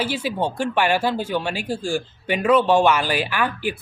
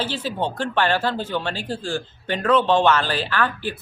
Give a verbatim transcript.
ยี่สิบหกขึ้นไปแล้วท่านผู้ชมอันนี้ก็คือเป็นโรคเบาหวานเลยอ่ะอีก